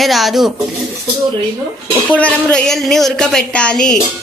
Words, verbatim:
రాదు. ఇప్పుడు మనం రొయ్యల్ని ఉడకబెట్టాలి.